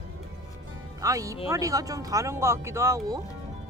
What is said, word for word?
아, 이파리가 얘는. 좀 다른 것 같기도 하고.